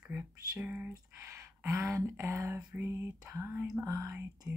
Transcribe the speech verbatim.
scriptures, and every time I do,